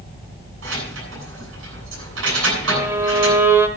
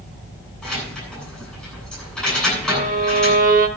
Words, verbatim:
(no speech)